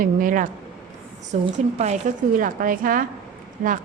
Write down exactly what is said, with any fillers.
หนึ่งในหลักสูงขึ้นไปก็คือหลักอะไรคะหลัก